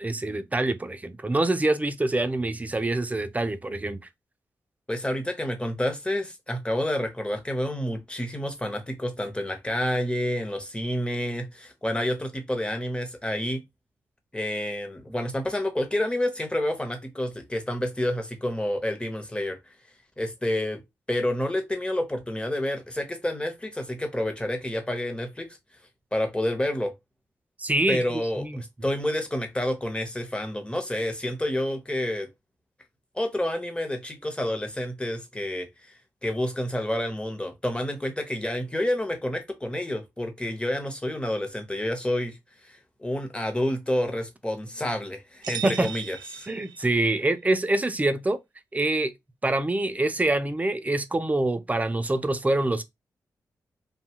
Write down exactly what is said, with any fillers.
ese detalle, por ejemplo. No sé si has visto ese anime y si sabías ese detalle, por ejemplo. Pues ahorita que me contaste, es- acabo de recordar que veo muchísimos fanáticos tanto en la calle, en los cines, cuando hay otro tipo de animes ahí. Eh, cuando están pasando cualquier anime, siempre veo fanáticos de- que están vestidos así como el Demon Slayer. Este, pero no le he tenido la oportunidad de ver. Sé que está en Netflix, así que aprovecharé que ya pagué Netflix para poder verlo. Sí, sí, Pero sí. estoy muy desconectado con ese fandom. No sé, siento yo que otro anime de chicos adolescentes que, que buscan salvar al mundo, tomando en cuenta que ya yo ya no me conecto con ellos, porque yo ya no soy un adolescente, yo ya soy un adulto responsable, entre comillas. Sí, e- es, eso es cierto. Eh, para mí ese anime es como para nosotros fueron los